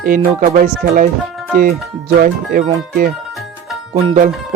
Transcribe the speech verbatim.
এই নৌকা বাইচ খেলায় কে জয় এবং কে কোন দল